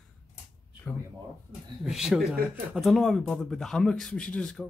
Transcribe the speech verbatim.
Should probably more often. We should. Uh, I don't know why we bothered with the hammocks. We should have just got